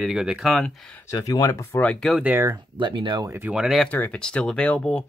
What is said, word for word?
to go to the con. So if you want it before I go there, let me know. If you want it after, if it's still available,